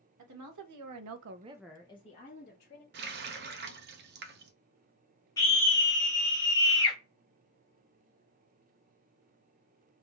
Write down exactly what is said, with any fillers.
At the mouth of the Orinoco River is the island of Trinidad.